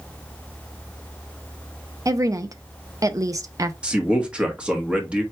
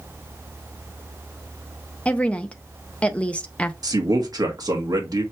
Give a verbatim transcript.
Every night, at least after. See wolf tracks on Red Deer.